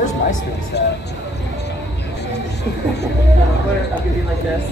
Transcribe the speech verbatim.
Where's my space at? I'll be like this.